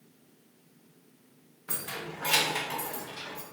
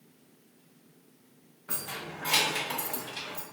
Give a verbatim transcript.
(no speech)